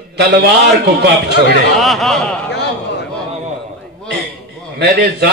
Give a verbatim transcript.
तलवार को कब छोड़े। मेरे